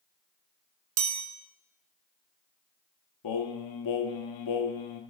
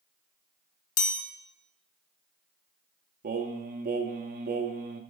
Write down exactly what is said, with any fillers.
Boom, boom, boom.